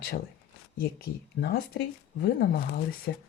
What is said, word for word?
Який настрій ви намагалися